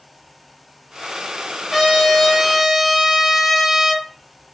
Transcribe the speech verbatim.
(no speech)